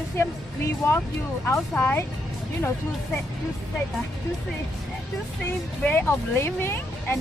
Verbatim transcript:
We walk you outside, you know, to set, to set, uh, to see, to see way of living and